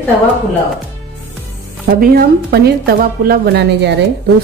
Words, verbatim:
तवा पुलाव। अभी हम पनीर तवा पुलाव बनाने जा रहे हैं। तो